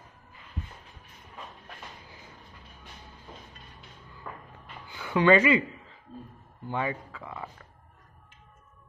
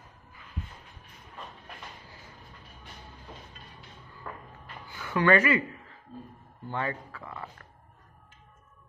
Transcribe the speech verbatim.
Messi, my God.